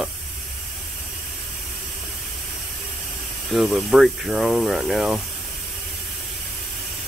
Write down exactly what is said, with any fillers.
So the brakes are on right now.